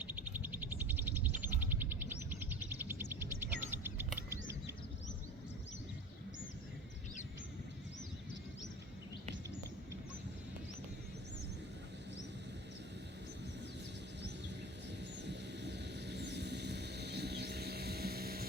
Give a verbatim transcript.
(no speech)